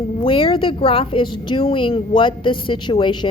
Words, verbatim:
where the graph is doing what the situation